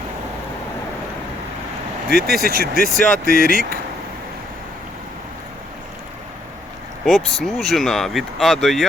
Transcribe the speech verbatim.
дві тисячі десятий рік. Обслужена від А до Я.